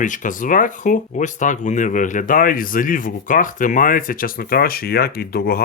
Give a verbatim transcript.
Річка зверху, ось так вони виглядають. Взагалі в руках тримається, чесно кажучи, як і дорога